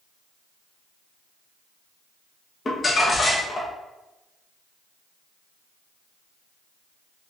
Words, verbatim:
(no speech)